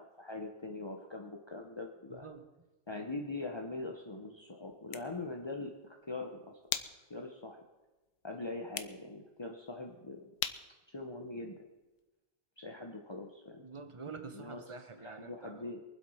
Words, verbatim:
في حاجة تاني يقف جنبه، الكلام ده بيبقى بالظبط. يعني دي دي أهمية أصلا وجود الصحاب، والأهم من ده الاختيار أصلا، اختيار الصاحب قبل أي حاجة، لأن اختيار الصاحب شيء مهم جدا، مش أي حد وخلاص، فاهم؟ بالظبط، بيقول لك الصحاب الناس ساحب يعني بيحتاجوا انت. حد